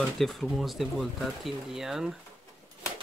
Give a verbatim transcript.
Foarte frumos devoltat indian.